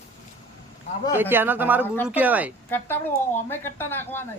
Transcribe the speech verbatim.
એ channel તમારું ગુરુ કહેવાય. કટ્ટા આપણે ઓમે કટ્ટા નાખવાના.